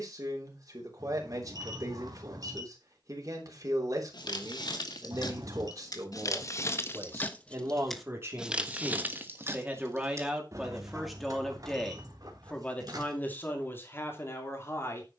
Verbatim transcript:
soon, through the quiet magic of these influences, he began to feel less gloomy, and then he talked still more of the place. And longed for a change of scene. They had to ride out by the first dawn of day, for by the time the sun was half an hour high,